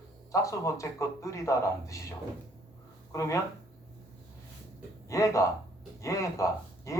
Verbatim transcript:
짝수 번째 것들이다라는 뜻이죠. 그러면 얘가 얘가 얘